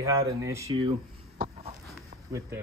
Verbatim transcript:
We had an issue with the